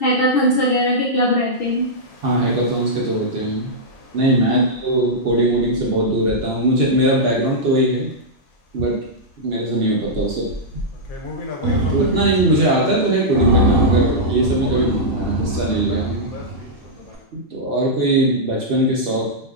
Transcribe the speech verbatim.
Hackathons वगैरह के club रहते हैं। हाँ हैकाथॉन्स के तो होते हैं। नहीं मैं तो कोडिंग वोडिंग से बहुत दूर रहता हूँ, मुझे मेरा बैकग्राउंड तो वही है बट मेरे से नहीं हो पाता सब। तो उतना नहीं मुझे आता तो है कोडिंग करना, मगर ये सब में कभी हिस्सा नहीं लिया। तो और कोई बचपन के शौक